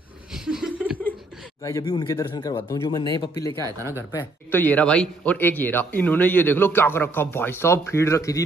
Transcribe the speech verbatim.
Guys अभी उनके दर्शन करवाता हूँ जो मैं नए पप्पी लेके आया था ना घर पे। एक तो ये रहा भाई और एक ये रहा। इन्होंने ये देख लो क्या कर रखा भाई साहब, फीड रखी थी